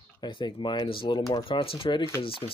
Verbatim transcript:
I think mine is a little more concentrated because it's been